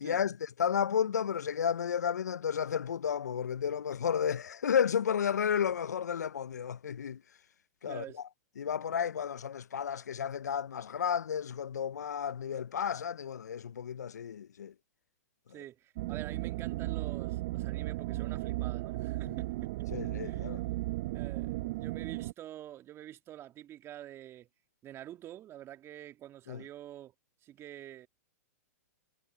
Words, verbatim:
Y ya este están a punto, pero se queda a medio camino, entonces hace el puto amo, porque tiene lo mejor de- del super guerrero y lo mejor del demonio. Y, Ya claro, ves. y va por ahí, bueno, son espadas que se hacen cada vez más grandes, cuanto más nivel pasan, y bueno, y es un poquito así, sí. Sí. A ver, a mí me encantan los, los animes porque son una flipada, ¿no? Sí, sí, claro. Eh, yo me he visto, yo me he visto la típica de, de Naruto. La verdad que cuando salió sí que